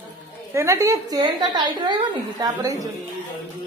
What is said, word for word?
ସେନା ଟିକେ ଚେନ୍ ଟା ଟାଇଟ୍ ରହିବନି କି ତାପରେ